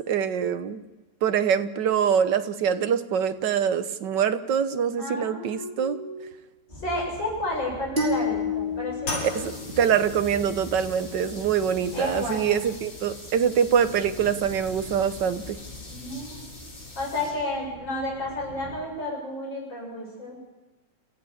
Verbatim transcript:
Em, por ejemplo, La Sociedad de los Poetas Muertos, no sé si la has Ah, visto. sé, sé cuál es, pero no la he visto, pero sí sé cuál Es- Te la recomiendo totalmente, es muy es. bonita. Es Así, ese buena. tipo, ese tipo de películas también me gusta bastante. Ujú. O sea que no, de casualidad no viste Orgullo y Prejuicio.